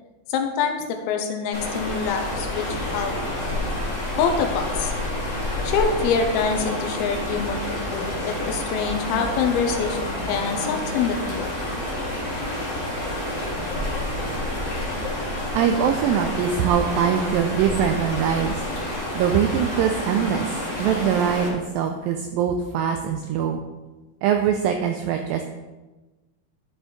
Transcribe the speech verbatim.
Sometimes the person next to me laughs, which helps both of us. Shared fear turns into shared humor. It's strange how conversation can soften the fear. I've also noticed how time feels different on rides. The waiting feels endless, but the ride itself feels both fast and slow. Every second stretches